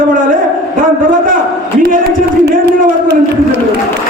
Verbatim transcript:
దాని తర్వాత మీ ఎలక్షన్స్ కి నేను నిలబడతానని చెప్పి